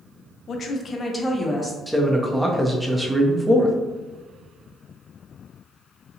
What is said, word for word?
What truth can I tell you, asked? Seven o'clock has just ridden forth.